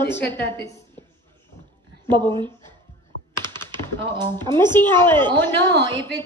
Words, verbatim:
Let's get that is bubbling. Uh oh. I'm gonna see how it. Oh no! If it